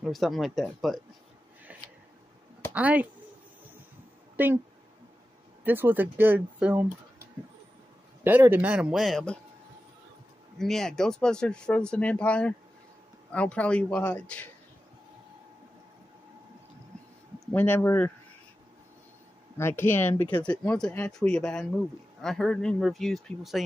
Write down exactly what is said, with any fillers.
or something like that. But I think this was a good film. Better than Madam Web. And yeah, Ghostbusters Frozen Empire, I'll probably watch whenever I can, because it wasn't actually a bad movie. I heard in reviews people saying